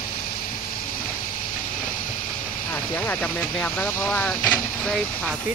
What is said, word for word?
เสียงอาจจะแมบๆนะครับเพราะว่าได้ผ่าฟิต